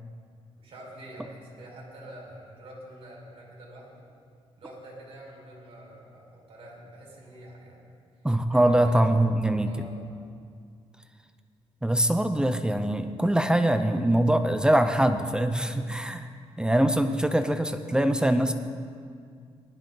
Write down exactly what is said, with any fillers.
مش عارف ليه، يعني بحس إن هي حتى أنا جربت إن أنا آكلها كده لوحدي لوحدها كده يعني من غير ما أحط عليها، بحس إن هي يعني اه لا، طعم جميل كده. بس برضه يا اخي يعني كل حاجه، يعني الموضوع زاد عن حد، فاهم؟ يعني مثلا شويه تلاقي تلاقي مثلا الناس